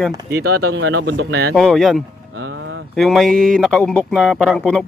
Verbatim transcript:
Yan. Dito itong ano, bundok na yan? Oo, oh, yan. Ah. Yung may nakaumbok na parang puno.